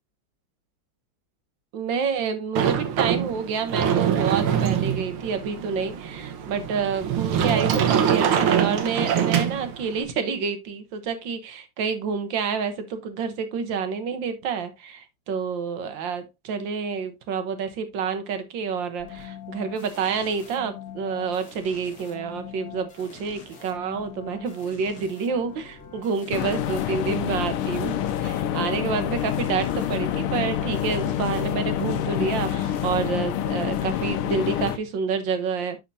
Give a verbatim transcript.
मैं मुझे भी टाइम हो गया, मैं तो बहुत पहले गई थी, अभी तो नहीं। बट घूम के आई तो काफ़ी अच्छा लगा। और मैं मैं ना अकेले ही चली गई थी, सोचा कि कहीं घूम के आए, वैसे तो घर से कोई जाने नहीं देता है। तो अ, चले थोड़ा बहुत ऐसे ही प्लान करके, और घर पे बताया नहीं था, अ, और चली गई थी मैं। और फिर जब पूछे कि कहाँ हो, तो मैंने बोल दिया दिल्ली हूँ, घूम के बस दो तीन दिन में आती हूँ। आने के बाद में काफ़ी डांट तो पड़ी थी, पर ठीक है, उस बहाने मैंने घूम तो लिया। और अ, काफ़ी दिल्ली काफ़ी सुंदर जगह है।